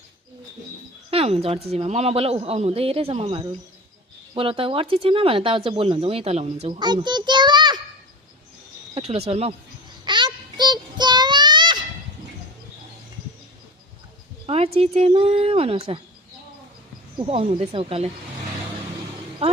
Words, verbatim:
कहाँ हुनुहुन्छ अर्चिजीमा? ममा बोला ऊ आउनु हुँदै रहेछ ममाहरू। बोला त अर्चिजीमा भनेर त अब चाहिँ बोल्नुहुन्छ उहीँ तल हुनुहुन्छ ऊ आउनु ठुलो स्वरमा अर्चिजीमा भन्नुहोस् ऊ आउनु हुँदैछ उकाले।